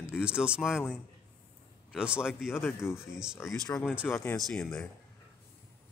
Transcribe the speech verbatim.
Dude's still smiling, just like the other goofies. Are you struggling too? I can't see in there.